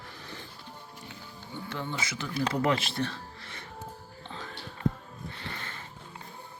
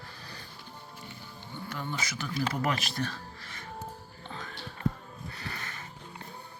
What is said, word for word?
Напевно, що так не побачите.